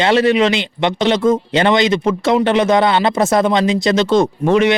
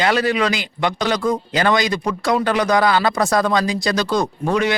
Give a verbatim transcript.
గ్యాలరీలోని భక్తులకు ఎనభై ఐదు ఫుడ్ కౌంటర్ల ద్వారా అన్నప్రసాదం అందించేందుకు మూడు